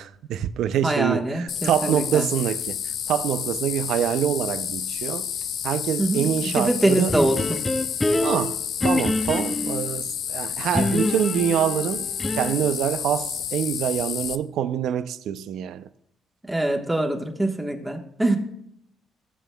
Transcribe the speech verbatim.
Böyle şey Hayali. tap Kesinlikle. noktasındaki tap noktasındaki bir hayali olarak geçiyor. Hı Herkes hı. en iyi Bir de deniz şartları de olsun. ha tamam tamam Ee, yani her bütün dünyaların kendine özel has en güzel yanlarını alıp kombinlemek istiyorsun yani. Evet doğrudur kesinlikle.